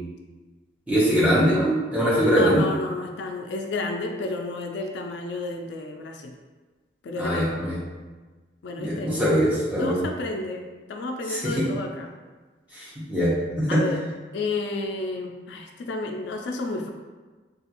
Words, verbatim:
¿Y es grande? ¿Es una figura No, grande? no, no, no es tan, es grande, pero no es del tamaño de, de Brasil, pero es Ah, ya, grande. ya. Bueno, Ya, no ¿viste? sabía eso, la Todo verdad. se aprende. Estamos aprendiendo de todo Sí, acá. ya. A ver, eh, ah, este también, no, estas son muy